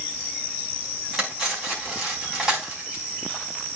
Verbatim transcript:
(no speech)